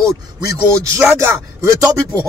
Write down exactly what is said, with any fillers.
We go drag her. We tell people